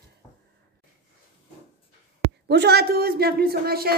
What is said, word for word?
Bonjour à tous, bienvenue sur ma chaîne.